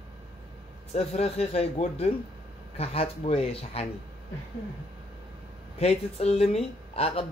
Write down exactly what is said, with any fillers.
صفرخي خيقودن كحطبو شحاني كي تتصلمي